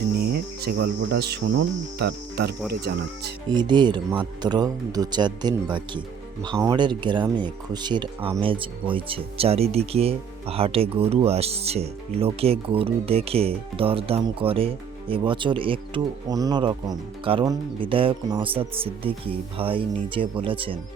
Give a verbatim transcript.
নিয়ে সে গল্পটা শুনুন, তার তারপরে জানাচ্ছি। ঈদের মাত্র দু চার দিন বাকি। ভাঁড়ের গ্রামে খুশির আমেজ বইছে। চারিদিকে হাটে গরু আসছে, লোকে গরু দেখে দরদাম করে। এবছর একটু অন্যরকম, কারণ বিধায়ক নওশাদ সিদ্দিকী ভাই নিজে বলেছেন